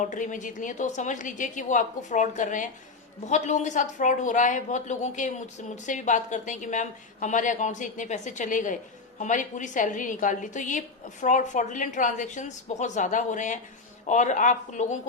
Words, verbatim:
Lottery में जीत ली है तो समझ लीजिए कि वो आपको फ्रॉड कर रहे हैं। बहुत लोगों के साथ फ्रॉड हो रहा है। बहुत लोगों के मुझसे मुझसे भी बात करते हैं कि मैम हमारे अकाउंट से इतने पैसे चले गए, हमारी पूरी सैलरी निकाल ली। तो ये फ्रॉड फ्रॉडुलेंट ट्रांजैक्शंस बहुत ज़्यादा हो रहे हैं और आप लोगों को